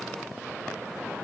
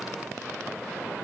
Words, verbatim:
(no speech)